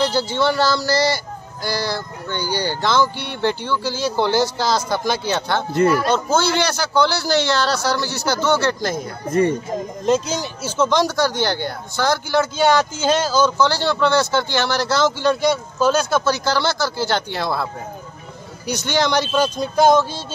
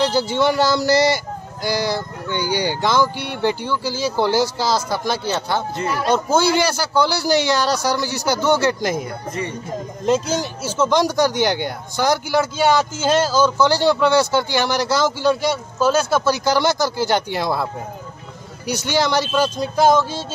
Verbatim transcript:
जगजीवन राम ने ये गांव की बेटियों के लिए कॉलेज का स्थापना किया था जी। और कोई भी ऐसा कॉलेज नहीं है आरा शहर में जिसका दो गेट नहीं है जी। लेकिन इसको बंद कर दिया गया। शहर की लड़कियां आती हैं और कॉलेज में प्रवेश करती है, हमारे गांव की लड़कियां कॉलेज का परिक्रमा करके जाती हैं वहां पे। इसलिए हमारी प्राथमिकता होगी कि